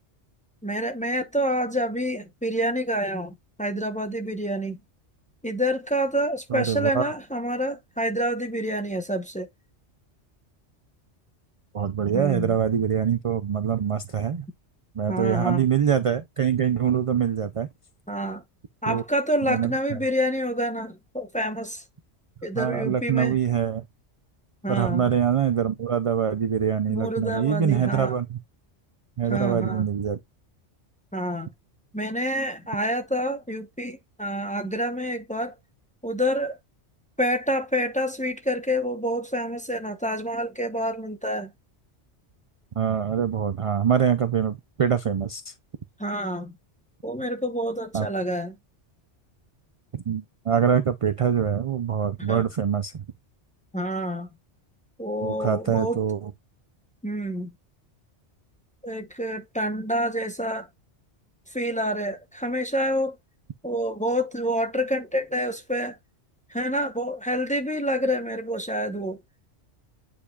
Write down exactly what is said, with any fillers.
मेरे मैं तो आज अभी बिरयानी खाया हूँ, हैदराबादी बिरयानी। इधर का तो अरे स्पेशल है वाह। ना हमारा, हैदराबादी बिरयानी है सबसे। बहुत बढ़िया है, हम्म। हैदराबादी बिरयानी तो मतलब मस्त है। मैं तो हाँ यहाँ भी हाँ मिल जाता है, कहीं कहीं ढूंढूं तो मिल जाता है। हाँ। तो आपका तो मैंने भी लखनवी खाया। बिरयानी होगा ना, तो फेमस इधर हाँ यूपी में। लखनवी है। पर हाँ, हमारे यहाँ ना इधर मुरादाबादी बिरयानी, लखनवी, इवन मुर्दाबादी, हाँ हैदराबाद, हाँ हैदराबाद हाँ में मिल जाती हाँ। मैंने आया था यूपी, आ, आगरा में एक बार। उधर पेटा पेटा स्वीट करके वो बहुत फेमस है ना, ताजमहल के बाहर मिलता है। है। हाँ अरे बहुत, हाँ हमारे यहाँ का पे- पेड़ा फेमस। हाँ, वो मेरे को बहुत अच्छा हाँ, लगा है। आगरा का पेठा जो है वो बहुत हाँ वर्ल्ड फेमस है। हाँ, वो वो खाता है तो। बहुत। हम्म। एक ठंडा जैसा फील आ रहा है हमेशा वो वो बहुत वाटर कंटेंट है उस पे, है ना, वो हेल्दी भी लग रहा है मेरे को शायद वो।